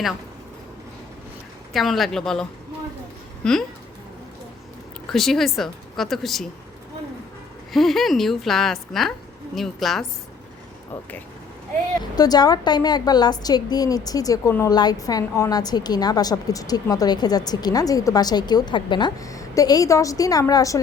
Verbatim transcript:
নাও কেমন লাগলো বলো হুম খুশি হয়েছো কত খুশি নিউ ফ্লাস্ক না নিউ ক্লাস ওকে তো যাওয়ার টাইমে একবার লাস্ট চেক দিয়ে নিচ্ছি যে কোনো লাইট ফ্যান অন আছে কি না বা সব কিছু ঠিক মতো রেখে যাচ্ছে কি না যেহেতু বাসায় কেউ থাকবে না তো এই দশ দিন আমরা আসলে